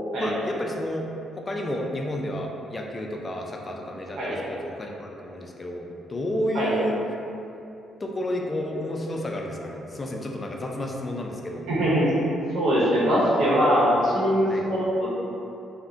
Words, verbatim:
まあ、やっぱりその、他にも日本では野球とかサッカーとかメジャーリーグスポーツ他にもあると思うんですけど、どういうところにこう面白さがあるんですかね。すいません、ちょっとなんか雑な質問なんですけど。そうですね、バスケは、まあ、チームはい。スポーツ